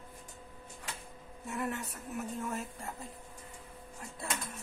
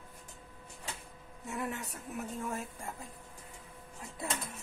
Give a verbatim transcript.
naranasan kong maging O F W. At uh,